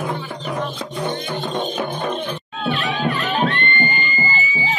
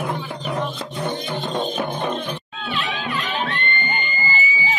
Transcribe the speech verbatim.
(no speech)